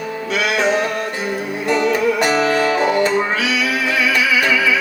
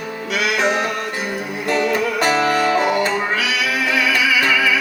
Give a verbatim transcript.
내 아들을